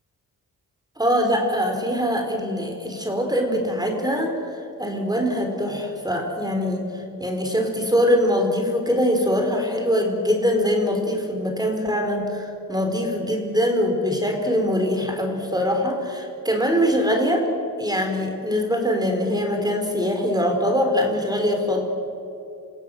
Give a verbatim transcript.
آه لأ، فيها ال الشواطئ بتاعتها ألوانها تحفة، يعني يعني شُفتِ صور المالديف وكده، هي صورها حلوة جدًا زي المالديف، والمكان فعلًا نضيف جدًا وبشكل مريح أوي بصراحة، كمان مش غالية، يعني نسبةً لإن هي مكان سياحي يعتبر، لأ مش غالية خالص.